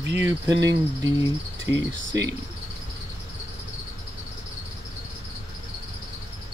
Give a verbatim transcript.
View pending D T C.